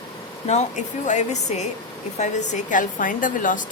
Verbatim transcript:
Now if you I will say if I will say cal find the velocity